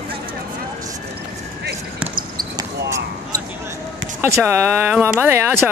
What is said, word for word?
阿祥，慢慢嚟啊，阿祥。